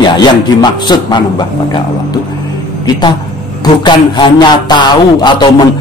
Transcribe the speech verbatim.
Ya, yang dimaksud menyembah pada Allah itu kita bukan hanya tahu atau men